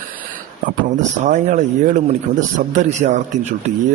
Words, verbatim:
அப்புறம் வந்து சாயங்காலம் ஏழு மணிக்கு வந்து சப்தரிசி ஆரத்தின்னு சொல்லிட்டு